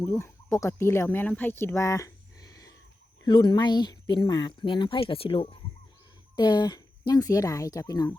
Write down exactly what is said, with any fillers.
ดูปกติแล้วแม่ลำไผ่คิดว่ารุ่นใหม่เป็นหมากแม่ลำไผ่กับสิโลแต่ยังเสียดายจ้ะพี่น้อง